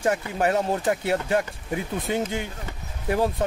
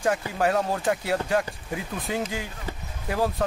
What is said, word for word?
की महिला मोर्चा की अध्यक्ष रितु सिंह जी एवं